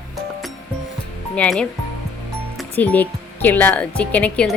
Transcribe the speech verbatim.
ഞാൻ ചില്ലിക്കുള്ള ചിക്കനൊക്കെ ഒന്ന്